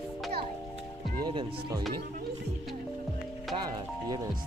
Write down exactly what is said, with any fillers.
Stoi. Jeden stoi. Tak, jeden